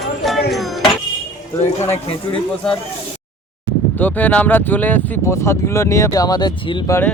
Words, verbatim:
তো এখানে খিচুড়ি প্রসাদ। তো ফের আমরা চলে এসেছি প্রসাদগুলো নিয়ে আমাদের ঝিল পাড়ে।